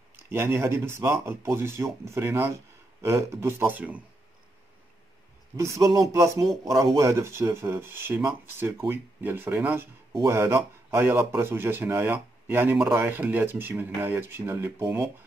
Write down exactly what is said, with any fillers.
يعني هذه بالنسبه للبوزيسيون فريناج دو ستاسيون. بالنسبه للومبلاسمون راه هو هذا في, في, في الشيما في السيركوي ديال الفريناج هو هذا. ها هي لابريس وجات هنايا، يعني مره غيخليها تمشي من هنايا تمشي لنا لي بومون،